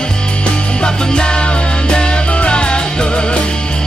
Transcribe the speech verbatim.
but for now and ever after.